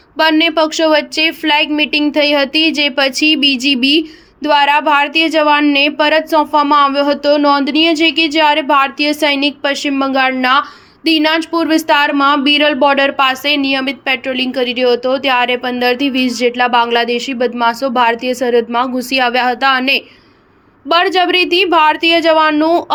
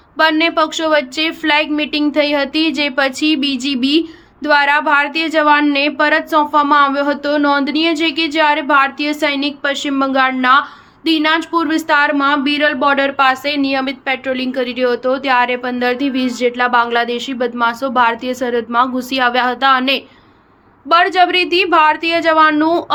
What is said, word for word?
બંને પક્ષો વચ્ચે ફ્લેગ મિટિંગ થઈ હતી, જે પછી બીજીબી દ્વારા ભારતીય જવાનને પરત સોંપવામાં આવ્યો હતો। નોંધનીય છે કે જ્યારે ભારતીય સૈનિક પશ્ચિમ બંગાળના દિનાજપુર વિસ્તારમાં બીરલ બોર્ડર પાસે નિયમિત પેટ્રોલિંગ કરી રહ્યો હતો, ત્યારે પંદરથી વીસ જેટલા બાંગ્લાદેશી બદમાશો ભારતીય સરહદમાં ઘૂસી આવ્યા હતા અને બળજબરીથી ભારતીય જવાનનું